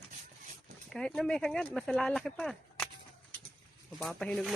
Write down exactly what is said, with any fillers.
Kahit na may hangad, mas lalaki pa. Mapapahinog mo.